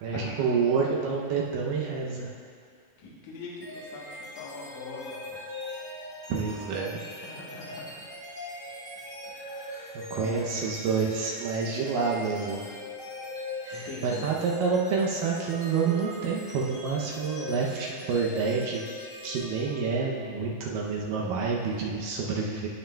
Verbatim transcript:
Fecha o olho, dá um dedão e reza. Que cria que não sabe chutar uma bola. Pois é. Eu conheço os dois mais de lá mesmo. Mas tava tentando pensar que no jogo não tem, pô, no máximo Left four Dead, que nem é muito na mesma vibe de sobreviver